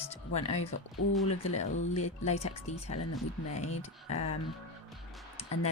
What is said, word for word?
went over all of the little latex detailing that we'd made, um, and then